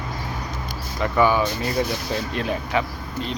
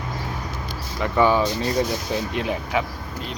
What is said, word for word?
แล้วก็นี่ก็จะเป็นอีแลกครับอี